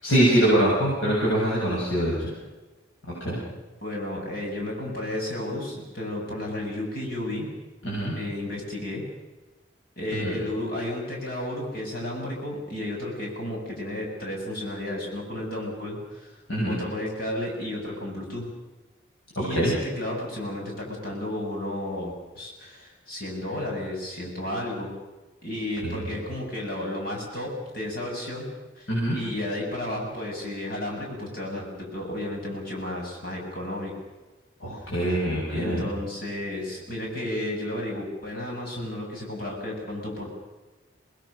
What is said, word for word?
Sí, sí lo conozco, creo que es bastante conocido de hecho. Ok. Bueno, eh, yo me compré ese bus, pero por las reviews que yo vi, eh, Ujú, investigué. Eh, el ujú. Uru- hay un teclado Uru que es alámbrico y hay otro que es como que tiene tres funcionalidades, uno con el dongle, otro con el Ujú. cable y otro con Bluetooth. Ok. Y ese teclado aproximadamente está costando unos cien dólares, ciento algo. Y porque es Ok. como que lo, lo más top de esa versión. Y ya de ahí Ujú. para abajo, pues si es alámbrico, pues te va a dar de- obviamente mucho más, más económico. Ok, ok. Entonces, mira que yo lo averigué en Amazon, no lo quise comprar que de pronto por